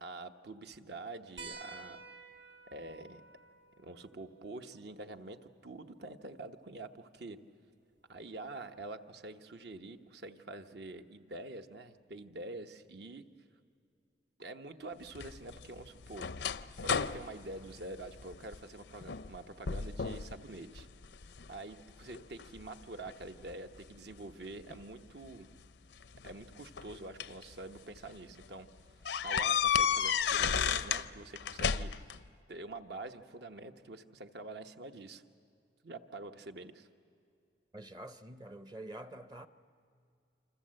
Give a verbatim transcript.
a publicidade, a, é, vamos supor, posts de engajamento, tudo está integrado com I A, porque a I A ela consegue sugerir, consegue fazer ideias, né? Ter ideias e é muito absurdo assim, né? Porque vamos supor, eu tenho uma ideia do zero, tipo, eu quero fazer uma, uma propaganda de sabonete. Aí você tem que maturar aquela ideia, tem que desenvolver, é muito, é muito custoso, eu acho, para o nosso cérebro pensar nisso. Então, a I A consegue fazer assim, né? Que você consegue ter uma base, um fundamento que você consegue trabalhar em cima disso. Você já parou para perceber nisso? Mas já sim, cara, o G I A tá, tá